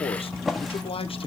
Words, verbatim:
force, which obliged